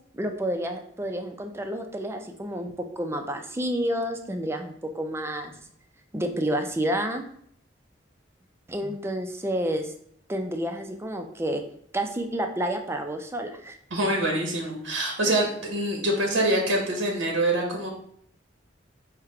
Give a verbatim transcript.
lo podrías, podrías encontrar los hoteles así como un poco más vacíos, tendrías un poco más de privacidad. Entonces tendrías así como que casi la playa para vos sola. Muy buenísimo. O sea, t- yo pensaría que antes enero era como